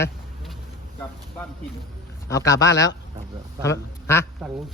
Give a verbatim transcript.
กลับบ้านถิ่นเอากลับบ้านแล้วฮะ